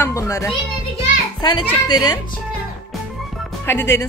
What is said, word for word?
bunları. Sen de çık Derin. Hadi Derin.